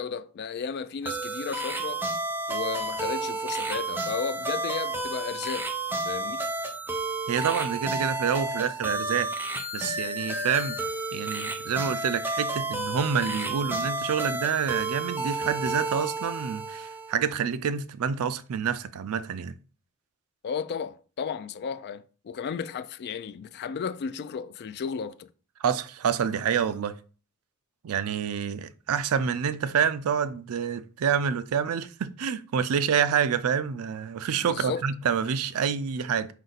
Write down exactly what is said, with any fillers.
ده ما ياما في ناس كتيره شاطره وما خدتش الفرصه بتاعتها، فهو بجد هي بتبقى ارزاق. فاهمني؟ هي طبعا ده كده كده في الاول وفي الاخر ارزاق، بس يعني فاهم، يعني زي ما قلت لك حته ان هم اللي يقولوا ان انت شغلك ده جامد، دي في حد ذاتها اصلا حاجه تخليك انت تبقى انت واثق من نفسك عامه يعني. اه طبعا طبعا بصراحه يعني، وكمان بتحب يعني بتحببك في الشغل في الشغل اكتر. حصل حصل، دي حقيقه والله. يعني احسن من ان انت فاهم تقعد تعمل وتعمل وما تلاقيش اي حاجه، فاهم؟ مفيش شكرا بالظبط. حتى، مفيش اي حاجه.